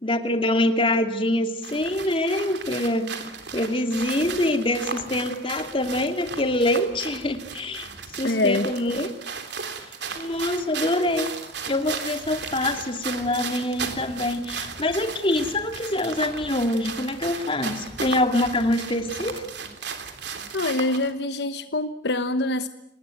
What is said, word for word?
Dá para dar uma entradinha assim, né? Para visita e deve sustentar também, né? Porque leite sustenta é. muito. Nossa, adorei. Eu vou ver se eu faço, o celular vem aí também. Mas aqui, se eu não quiser usar miojo, como é que eu faço? Tem algum macarrão específico? Olha, eu já vi gente comprando nessa